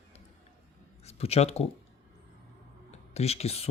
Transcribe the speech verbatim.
Спочатку трішки